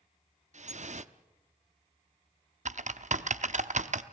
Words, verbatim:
(no speech)